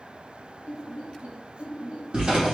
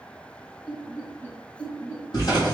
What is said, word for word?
(no speech)